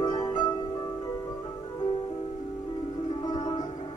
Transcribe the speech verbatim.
(no speech)